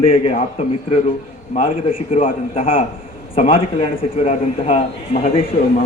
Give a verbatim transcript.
ಆಪ್ತ ಮಿತ್ರರು ಮಾರ್ಗದರ್ಶಕರು ಆದಂತಹ ಸಮಾಜ ಕಲ್ಯಾಣ ಸಚಿವರಾದಂತಹ ಮಹದೇಶ್